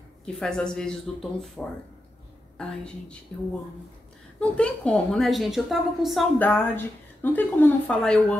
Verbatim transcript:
que faz às vezes do Tom Ford. Ai, gente, eu amo. Não tem como, né, gente? Eu tava com saudade. Não tem como não falar eu amo